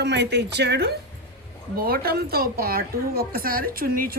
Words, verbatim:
అయితే ఇచ్చాడు. బోటంతో పాటు ఒక్కసారి చున్నీ